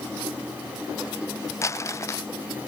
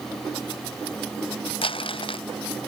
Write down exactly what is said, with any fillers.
(no speech)